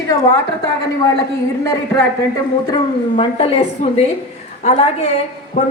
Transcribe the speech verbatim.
ఇక వాటర్ తాగని వాళ్ళకి యూరినరీ ట్రాక్ట్ అంటే మూత్రం మంటలు వేస్తుంది. అలాగే